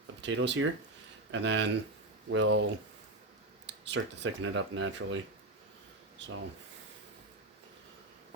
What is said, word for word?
the potatoes here, and then we'll start to thicken it up naturally. So